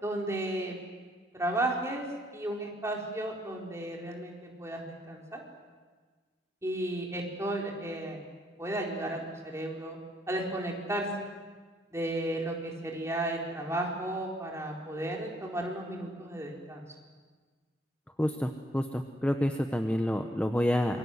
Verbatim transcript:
donde trabajes y un espacio donde realmente puedas descansar. Y esto eh, puede ayudar a tu cerebro a desconectarse de lo que sería el trabajo para poder tomar unos minutos de descanso. Justo, justo. Creo que eso también lo lo voy a